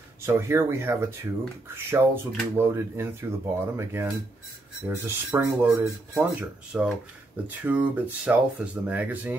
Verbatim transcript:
So here we have a tube. Shells will be loaded in through the bottom. Again, there's a spring-loaded plunger. So the tube itself is the magazine.